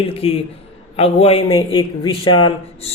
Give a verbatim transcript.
की अगुवाई में एक विशाल